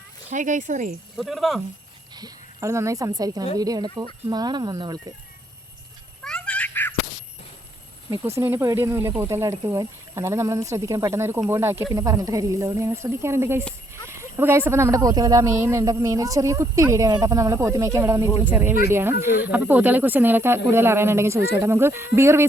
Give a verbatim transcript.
Hi guys പറയേ. അവൾ നന്നായി സംസാരിക്കണം. വീഡിയോ കണ്ടപ്പോൾ നാണം വന്നു അവൾക്ക്. മിക്കൂസിന് പിന്നെ പേടിയൊന്നുമില്ല പോത്തുകളുടെ അടുത്ത് പോകാൻ. എന്നാലും നമ്മളൊന്ന് ശ്രദ്ധിക്കണം. പെട്ടെന്ന് ഒരു കൊമ്പുകൊണ്ടാക്കിയാൽ പിന്നെ പറഞ്ഞിട്ട് കാര്യമില്ല. അതുകൊണ്ട് ഞങ്ങൾ ശ്രദ്ധിക്കാറുണ്ട് ഗൈസ്. അപ്പോൾ ഗൈസ് അപ്പോൾ നമ്മുടെ പോത്തുകൾ ആ മെയിനുണ്ട്. അപ്പോൾ മെയിൻ ഒരു ചെറിയ കുട്ടി വീഡിയോ ആണ് കേട്ടോ. അപ്പോൾ നമ്മൾ പോത്തി മേയ്ക്കാൻ ഇവിടെ വന്നിരിക്കുന്ന ചെറിയ വീഡിയോ ആണ്. അപ്പോൾ പോത്തുകളെ കുറിച്ച് എന്തെങ്കിലുമൊക്കെ കൂടുതൽ അറിയാനുണ്ടെങ്കിൽ ചോദിച്ചോട്ടെ. നമുക്ക് ബിയർ വേസ്റ്റ്